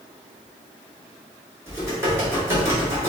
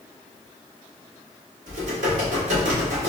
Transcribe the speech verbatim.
(no speech)